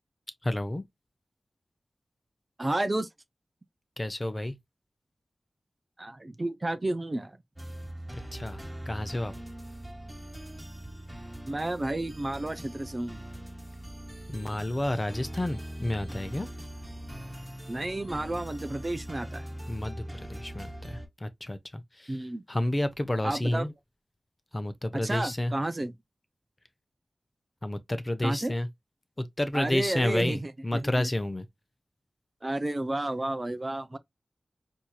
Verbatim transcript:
Hello. हाय दोस्त। कैसे हो भाई? ठीक ठाक ही हूँ यार। अच्छा। कहाँ से हो आप? मैं भाई मालवा क्षेत्र से हूँ। मालवा राजस्थान में आता है क्या? नहीं, मालवा मध्य प्रदेश में आता है। मध्य प्रदेश में आता है, अच्छा अच्छा। हम्म। हम भी आपके आप पड़ोसी हैं। बताओ। हम उत्तर अच्छा, प्रदेश से हैं। कहाँ से? हम उत्तर कहाँ प्रदेश से? से हैं। उत्तर अरे प्रदेश से हैं अरे भाई। मथुरा से हूँ मैं। अरे वाह वाह भाई वाह।